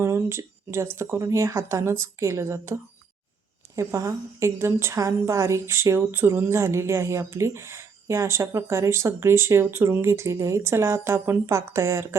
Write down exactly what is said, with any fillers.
म्हणून जास्त करून हे हातानंच केलं जातं. हे पहा, एकदम छान बारीक शेव चुरून झालेली आहे आपली. या अशा प्रकारे सगळी शेव चुरून घेतलेली आहे. चला आता आपण पाक तयार